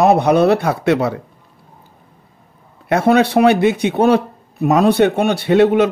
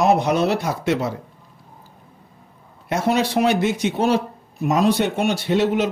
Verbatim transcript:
ভালোভাবে থাকতে পারে। এখনের সময় দেখছি কোনো মানুষের, কোনো ছেলেগুলোর